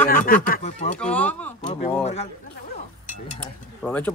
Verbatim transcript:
¿Puedo, puedo, puedo, puedo, puedo, puedo, ¿Puedo? ¿Puedo? Aprovecho